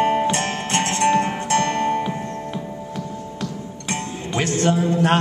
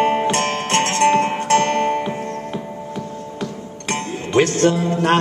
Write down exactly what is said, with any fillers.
With the night